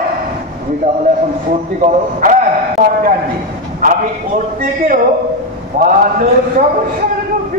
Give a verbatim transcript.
তুমি তাহলে এখন ফুর্তি করো। হ্যাঁ আমি ওর থেকেও ভালো সংসার করতে